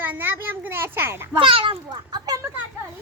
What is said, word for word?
വന്നാ അപ്പൊ നമുക്ക് നേരെ ചാടാം ചാടാൻ പോവാം. അപ്പൊ നമ്മൾ കാട്ടോളി